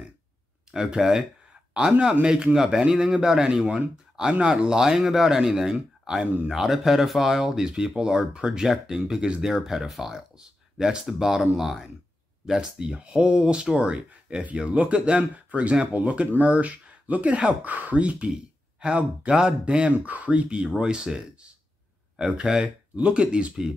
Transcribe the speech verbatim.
Okay? I'm not making up anything about anyone. I'm not lying about anything. I'm not a pedophile. These people are projecting because they're pedophiles. That's the bottom line. That's the whole story. If you look at them, for example, look at Mersh. Look at how creepy, how goddamn creepy Royce is. Okay? Look at these people.